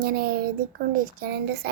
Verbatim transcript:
ഇങ്ങനെ എഴുതിക്കൊണ്ടിരിക്കുകയാണ്. എൻ്റെ